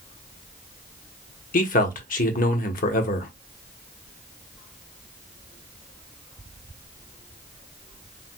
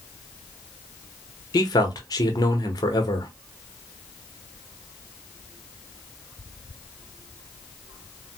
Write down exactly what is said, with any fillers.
She felt she had known him forever.